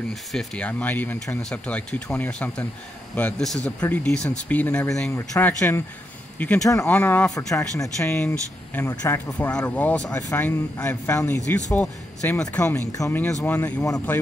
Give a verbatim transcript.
fifty. I might even turn this up to like two twenty or something, but this is a pretty decent speed and everything. Retraction, you can turn on or off retraction at change and retract before outer walls. I find I've found these useful. Same with combing. Combing is one that you want to play with.